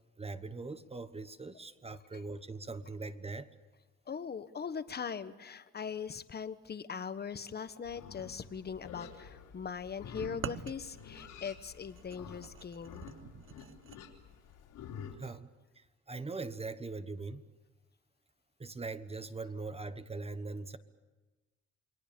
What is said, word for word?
rabbit holes of research after watching something like that? Oh, all the time. I spent three hours last night just reading about Mayan hieroglyphs. It's a dangerous game. Huh. I know exactly what you mean. It's like just one more article and then